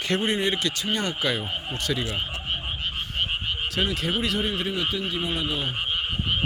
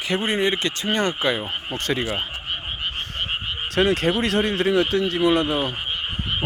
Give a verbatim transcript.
개구리는 왜 이렇게 청량할까요? 목소리가. 저는 개구리 소리를 들으면 어떤지 몰라도